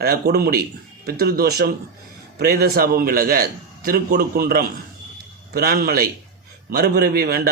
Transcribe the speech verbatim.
அதாவது கொடுமுடி பித்ருதோஷம் பிரேத சாபம் விலக திருக்கொடுக்குன்றம் பிரான்மலை மறுபிறவி வேண்டாம்